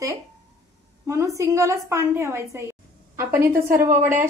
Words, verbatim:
म्हणून सिंगलच पान ठेवायचं आहे. आपण इथं सर्व वड्या